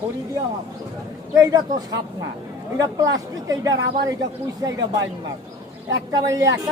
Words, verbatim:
খড়ি দিয়া মারতো এইটা তো সাপ না, এটা প্লাস্টিক, এইটার আবার এটা কুইসা, এটা বাইন মাছ একটা বাইলে একটা